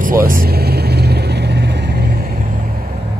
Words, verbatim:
useless.